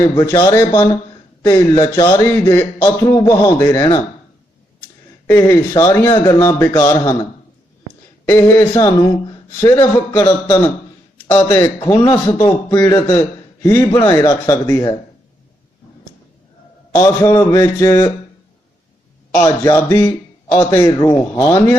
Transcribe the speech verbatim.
ਵਿਚਾਰੇਪਨ ਤੇ ਲਾਚਾਰੀ ਦੇ ਅਥਰੂ ਬਹਾਉਂਦੇ ਰਹਿਣਾ, ਇਹ ਸਾਰੀਆਂ ਗੱਲਾਂ ਬੇਕਾਰ ਹਨ। ਇਹ ਸਾਨੂੰ ਸਿਰਫ ਕੜਤਨ ਅਤੇ ਖੁੰਨਸ ਤੋਂ ਪੀੜਤ ਹੀ ਬਣਾਏ ਰੱਖ ਸਕਦੀ ਹੈ। ਅਸਲ ਵਿੱਚ ਆਜ਼ਾਦੀ ਅਤੇ ਰੂਹਾਨੀਅਤ